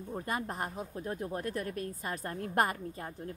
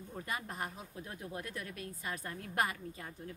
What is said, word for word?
بردن به هر حال خدا دوباره داره به این سرزمین برمیگردونه.